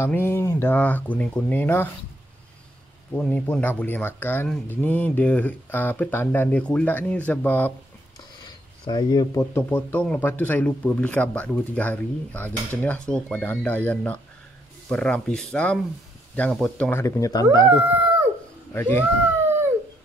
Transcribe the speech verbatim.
Kami dah kuning-kuning dah. Pun ni pun dah boleh makan. Ini dia apa tandan dia kulat ni sebab saya potong-potong, lepas tu saya lupa beli kabak dua tiga hari. Ha, macam ni lah. So kepada anda yang nak peram pisang, jangan potonglah dia punya tandang tu. Okey.